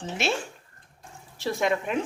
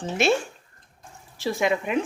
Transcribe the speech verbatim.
ఉంది. చూసారా ఫ్రెండ్స్?